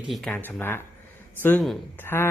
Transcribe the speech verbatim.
วิธีการชำระซึ่งถ้า